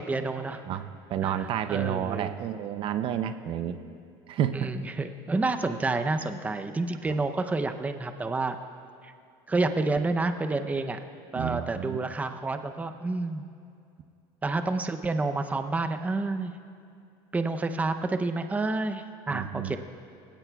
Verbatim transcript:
เปียโนเนาะไปนอนใต้เปียโนแหละนอนด้วยนะอย่างนี้เออน่าสนใจน่าสนใจจริงๆเปียโนก็เคยอยากเล่นครับแต่ว่าเคยอยากไปเรียนด้วยนะไปเรียนเองอ่ะเออแต่ดูราคาคอร์สแล้วก็อืมแต่ถ้าต้องซื้อเปียโนมาซ้อมบ้านเนี่ยเออเปียโนไฟฟ้าก็จะดีไหมเอ้ยอ่ะโอเค